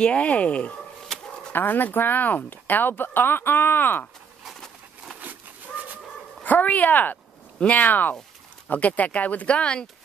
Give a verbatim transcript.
Yay. On the ground. Elbow. Uh-uh. Hurry up. Now. I'll get that guy with the gun.